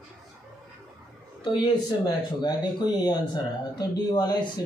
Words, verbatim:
तो ये इससे मैच हो गया, देखो ये आंसर आया। तो डी वाला इससे